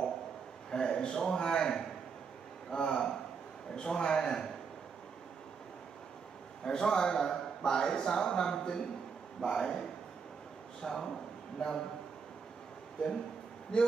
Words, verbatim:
hệ số hai, à, hệ số hai này, hệ số hai là bảy, sáu, năm, chín, bảy, sáu, năm, chín. Như